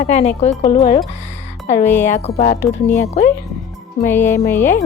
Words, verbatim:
এনেকৈ ক'লোঁ আৰু আৰু এই আখোপাটো ধুনীয়াকৈ মেৰিয়াই মেৰিয়াই